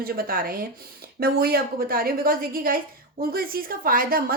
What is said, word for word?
मुझे बता रहे हैं, मैं वही आपको बता रही हूँ। बिकॉज देखिए गाइस, उनको इस चीज़ का फ़ायदा मत